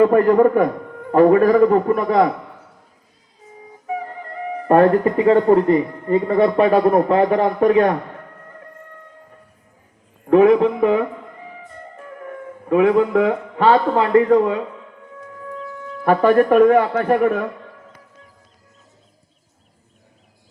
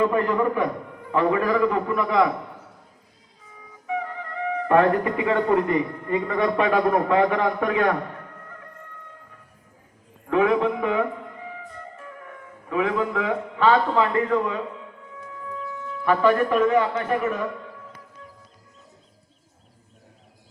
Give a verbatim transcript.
पाहिजे बरं का, अवघड्यासारखं झोपू नका. पायाची तिट्टी काढत पोरी ते एकमेकावर पाय टाकू नको, पाया जरा अंतर घ्या. डोळे बंद, डोळे बंद, हात मांडीजवळ, हाताचे तळवे आकाशाकडं.